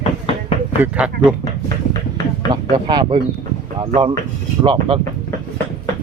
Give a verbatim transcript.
คือคักอยู่เนาะเดี๋ยวพาเบิ่งลองรอบกัน